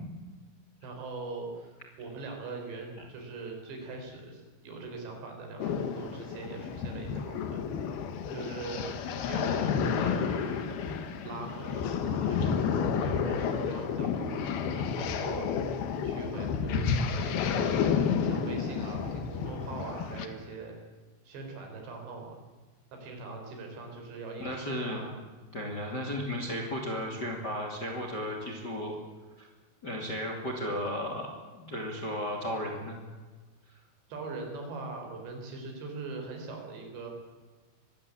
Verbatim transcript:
然后我们两个原就是最开始有这个想法的两个股东之间也出现了一些矛盾，就是没有很好的拉合，就产生了他们两个最后一些聚会很多发了一些微信啊、公众号啊，还有一些宣传的账号嘛。那平常基本上就是要一直那是对的，那是你们谁负责宣发，谁负责技术，呃，谁负责就是说招人呢？招人的话，我们其实就是很小的一个